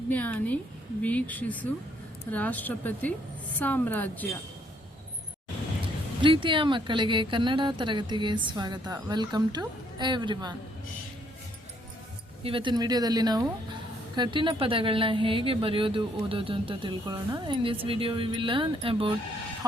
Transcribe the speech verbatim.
ಜ್ಞಾನಿ ವೀಕ್ಷಿಸು ರಾಷ್ಟ್ರಪತಿ ಸಾಮ್ರಾಜ್ಯ. ಪ್ರೀತಿಯ ಮಕ್ಕಳಿಗೆ ಕನ್ನಡ ತರಗತಿಗೆ ಸ್ವಾಗತ. Welcome to everyone. ಇವತ್ತಿನ ವಿಡಿಯೋದಲ್ಲಿ ನಾವು ಕಠಿಣ ಪದಗಳನ್ನ ಹೇಗೆ ಬರೆಯೋದು ಓದೋದು ಅಂತ ತಿಳ್ಕೊಳ್ಳೋಣ. In this video we will learn about